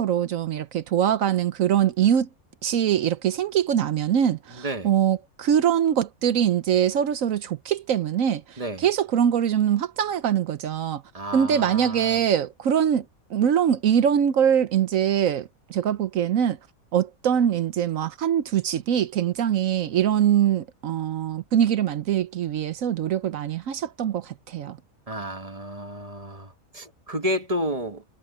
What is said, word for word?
으로 좀 이렇게 도와가는 그런 이웃이 이렇게 생기고 나면은 네. 어 그런 것들이 인제 서로서로 좋기 때문에 네. 계속 그런 거를 좀 확장해 가는 거죠. 근데 아. 만약에 그런 물론 이런 걸 인제 제가 보기에는 어떤 인제 뭐 한두 집이 굉장히 이런 어 분위기를 만들기 위해서 노력을 많이 하셨던 것 같아요. 아. 그게 또